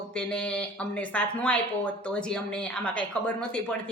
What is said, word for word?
તેને અમને સાથ ન આપ્યો હોત તો હજી અમને આમાં કાંઈ ખબર નથી પડતી